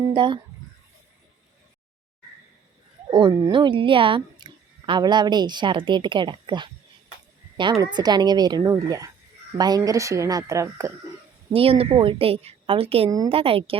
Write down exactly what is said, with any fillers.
എന്താ? ഒന്നുമില്ല, അവളവിടെ ഛർദിയായിട്ട് കിടക്കുക. ഞാൻ വിളിച്ചിട്ടാണെങ്കിൽ വരണമില്ല. ഭയങ്കര ക്ഷീണം അത്ര അവൾക്ക്. നീ ഒന്ന് പോയിട്ടേ അവൾക്ക് എന്താ കഴിക്കാൻ